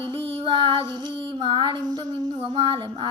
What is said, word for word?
വാരിലി വാരിലി മാണിന്തുമിന്നുവമാലം